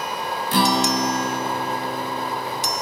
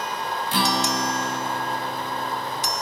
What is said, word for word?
(no speech)